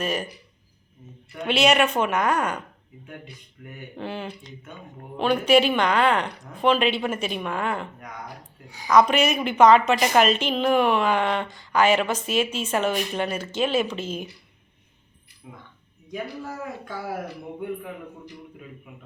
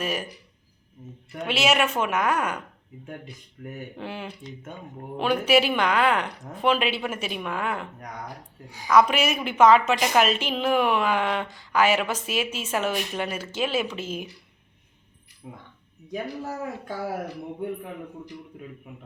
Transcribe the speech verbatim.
விளையாடுற ஃபோனா? இதுதான் டிஸ்ப்ளே. இதுதான் போர்டு. உனக்கு தெரியுமா ஃபோன் ரெடி பண்ண தெரியுமா? அப்புறம் எதுக்கு இப்படி பாட் பாட்டை கழட்டி இன்னும் ஆயிரம் ரூபாய் சேர்த்தி செலவு வைக்கலான்னு இருக்கியா இல்லை எப்படி? எல்லாரும் மொபைல் கார்டில் கொடுத்து கொடுத்து ரெடி பண்ணுறேன்.